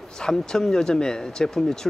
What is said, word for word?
삼천여 점의 제품이 출